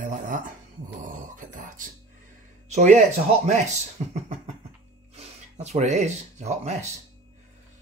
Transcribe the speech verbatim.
like that. Oh, look at that. So yeah, it's a hot mess. That's what it is. It's a hot mess.